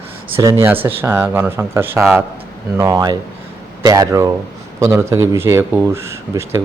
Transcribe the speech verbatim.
শ্রেণী আছে গণসংখ্যা সাত, নয়, তেরো, পনেরো থেকে বিশে একুশ, বিশ থেকে